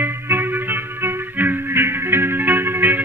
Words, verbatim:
(no speech)